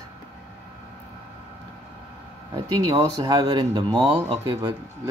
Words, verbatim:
I think you also have it in the mall. Okay, but